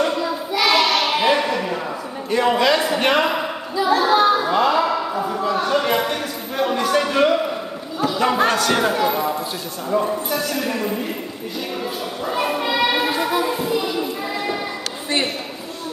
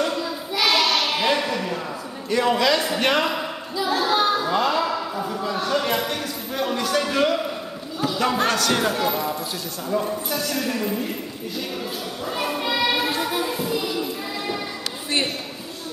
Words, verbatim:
Très très bien. Et on reste bien. Voilà, on fait pas de ça. Et après, qu'est-ce qu'on fait? On essaye de d'embrasser la Torah. Parce que c'est ça. Alors, ça c'est le démonique. Et j'ai quelque chose.